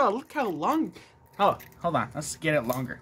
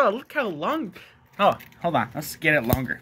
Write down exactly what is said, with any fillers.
Oh, look how long. Oh, hold on. Let's get it longer.